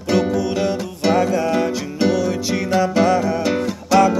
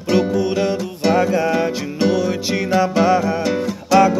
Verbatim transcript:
procurando vaga de noite na barra. Agora